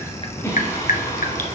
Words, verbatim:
(no speech)